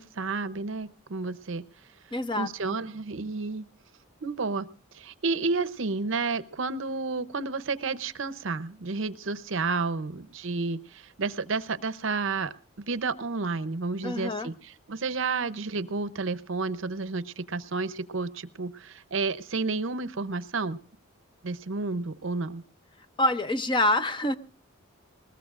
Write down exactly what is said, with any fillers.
sabe, né, como você Exato. funciona e boa. E e assim, né, quando quando você quer descansar de rede social, de dessa dessa dessa vida online, vamos dizer assim, Aham. você já desligou o telefone, todas as notificações, ficou tipo, eh, sem nenhuma informação desse mundo ou não? Olha, já.